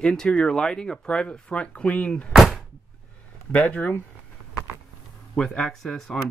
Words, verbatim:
Interior lighting, a private front queen bedroom with access on